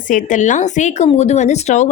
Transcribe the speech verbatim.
சேர்த்துடலாம். சேர்க்கும் போது வந்து ஸ்டவ்